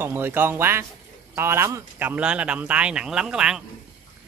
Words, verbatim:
còn mười con quá to lắm, cầm lên là đầm tay nặng lắm các bạn.